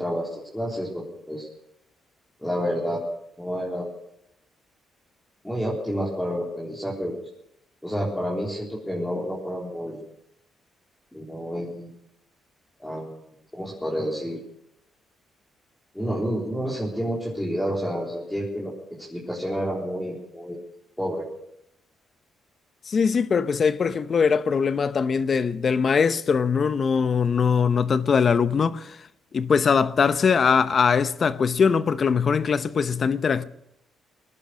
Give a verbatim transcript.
Trabajos clases porque pues la verdad no eran muy óptimas para el aprendizaje. Pues. O sea, para mí siento que no, no fueron muy, muy, um, ¿cómo se podría decir? No, no, no le sentí mucha utilidad, o sea, sentía que la explicación era muy, muy pobre. Sí, sí, pero pues ahí, por ejemplo, era problema también del, del maestro, ¿no? No, no, no tanto del alumno. Y pues adaptarse a, a esta cuestión, ¿no? Porque a lo mejor en clase pues están interactuando